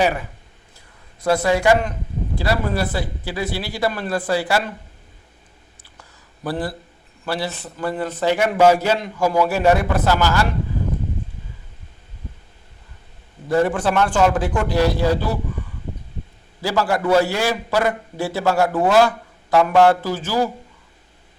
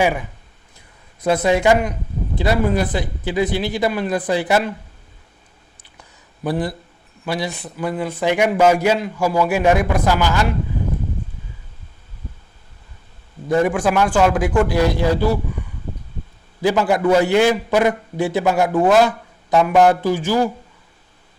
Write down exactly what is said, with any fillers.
Selesaikan kita menyelesaikan kita di sini kita menyelesaikan menye, menyelesaikan bagian homogen dari persamaan dari persamaan soal berikut, yaitu D pangkat dua Y per D T pangkat dua tambah tujuh